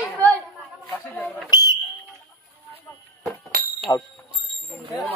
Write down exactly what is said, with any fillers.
Out.